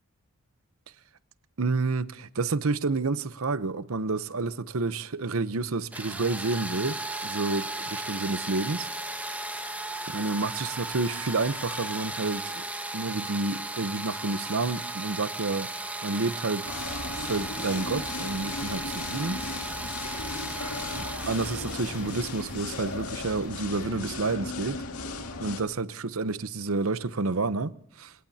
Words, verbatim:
Mm, Das ist natürlich dann die ganze Frage, ob man das alles natürlich religiös oder spirituell sehen will, so Richtung Sinn des Lebens. Ich meine, man macht sich es natürlich viel einfacher, wenn man halt, ne, wie die, äh, wie nach dem Islam, man sagt ja, man lebt halt für deinen Gott und nicht um halt zu dienen. Anders ist natürlich im Buddhismus, wo es halt wirklich ja um die Überwindung des Leidens geht. Und das halt schlussendlich durch diese Erleuchtung von Nirvana.